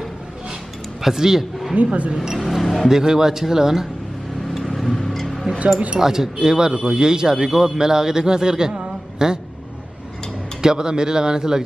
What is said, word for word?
फंस रही है? नहीं फंस रही। देखो एक बार अच्छे से लगा ना। चाबी छोड़। अच्छा एक बार रुको, यही चाबी को अब मैं लगा के देखूँ ऐसे करके हैं? क्या पता मेरे लगाने से लग